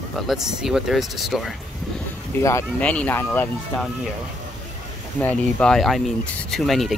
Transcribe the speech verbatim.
But let's see what there is to store. We got many nine elevens down here. Many by, I mean, too many to